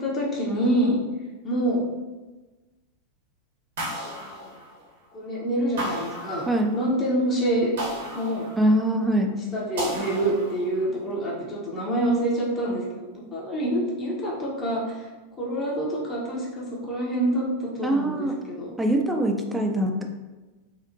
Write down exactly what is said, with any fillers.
た時にもう寝るじゃないですか、はい、満天の星の下で寝るっていうところがあって、ちょっと名前忘れちゃったんですけど、どこだろう、ユ、ユタとかコロラドとか確かそこら辺だったと思うんですけど。ああ、ユタも行きたいなって。